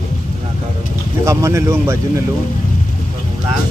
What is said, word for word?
Kamu ni luang baju ni luang. Permulaan.